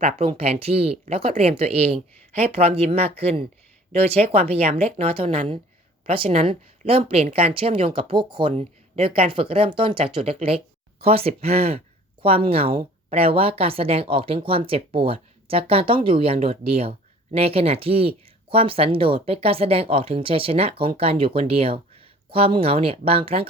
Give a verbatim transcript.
ปรับปรุงแผนที่แล้วก็เตรียมตัวเองให้พร้อมยิ้มมากขึ้นโดยใช้ความพยายามเล็กน้อยเท่านั้นเพราะฉะนั้นเริ่มเปลี่ยนการเชื่อมโยงกับผู้คนโดยการฝึกเริ่มต้นจากจุดเล็กๆข้อสิบห้าความเหงาแปลว่าการแสดงออกถึงความเจ็บปวดจากการต้องอยู่อย่างโดดเดี่ยวในขณะที่ความสันโดษเป็นการแสดงออกถึงชัยชนะของการอยู่คนเดียวความเหงาเนี่ยบางครั้ง